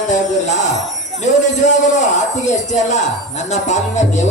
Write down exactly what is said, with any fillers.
ನೀವು ನಿಜವಾಗಲೂ ಆತಿಗೆ ಅಷ್ಟೇ ಅಲ್ಲ ನನ್ನ ಪಾಲಿನ ದೇವ